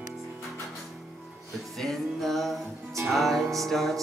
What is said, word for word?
But then the tide starts